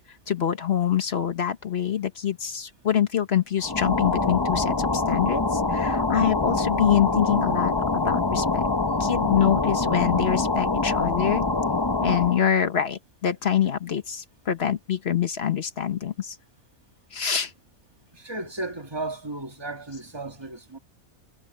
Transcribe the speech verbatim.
to both homes so that way the kids wouldn't feel confused jumping between two sets of standards. I have also been thinking a lot about respect. Kids notice when they respect each other, and you're right that tiny updates prevent bigger misunderstandings. Shared set of house rules actually sounds like a smart.